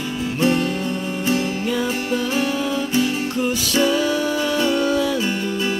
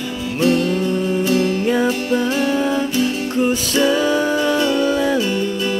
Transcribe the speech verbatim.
Mengapa ku selalu